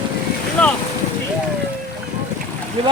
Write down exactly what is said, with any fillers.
Allah.